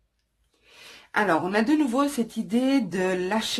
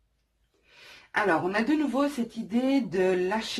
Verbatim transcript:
Alors, on a de nouveau cette idée de lâcher